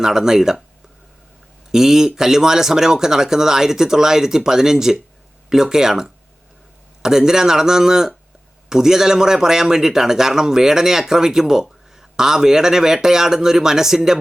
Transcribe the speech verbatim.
നടന്ന ഇടം. ഈ കല്ലുമാല സമരമൊക്കെ നടക്കുന്നത് ആയിരത്തി തൊള്ളായിരത്തി പതിനഞ്ചിലൊക്കെയാണ്. അതെന്തിനാണ് നടന്നതെന്ന് പുതിയ തലമുറയെ പറയാൻ വേണ്ടിയിട്ടാണ്. കാരണം വേടനെ ആക്രമിക്കുമ്പോൾ ആ വേടനെ വേട്ടയാടുന്നൊരു മനസ്സിൻ്റെ